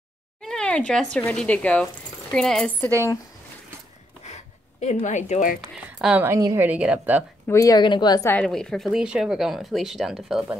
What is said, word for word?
Karina and I are dressed, we're ready to go. Karina is sitting in my door. Um, I need her to get up though. We are gonna go outside and wait for Felicia. We're going with Felicia down to Philip and